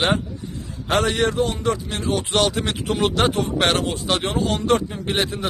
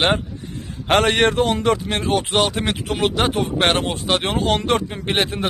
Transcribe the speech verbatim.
Hələ yerdə on dörd min, otuz altı min tutulubdur da Tofiq Bayramov stadionu. on dörd min biletini də